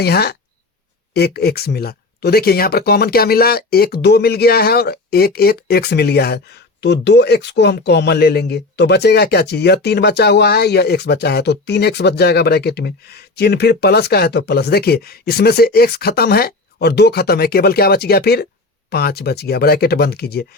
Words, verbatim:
यहाँ एक एक्स मिला। तो देखिए यहाँ पर कॉमन क्या मिला, एक दो मिल गया है और एक एक एक्स मिल गया है। तो दो एक्स को हम कॉमन ले लेंगे तो बचेगा क्या चीज, यह तीन बचा हुआ है, यह एक्स बचा है, तो तीन एक्स बच जाएगा ब्रैकेट में। चिन्ह फिर प्लस का है तो प्लस। देखिए इसमें से एक्स खत्म है और दो खत्म है, केवल क्या बच गया, फिर पांच बच गया। ब्रैकेट बंद कीजिए।